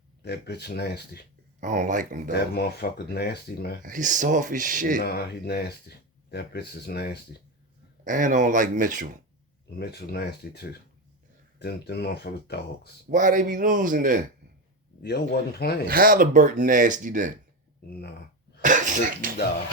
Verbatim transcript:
That bitch nasty. I don't like him, though. That motherfucker nasty, man. He's soft as shit. Nah, he nasty. That bitch is nasty. And I don't like Mitchell. Mitchell nasty, too. Them, them motherfuckers dogs. Why they be losing then? Yo wasn't playing. Halliburton nasty then. Nah. Nah.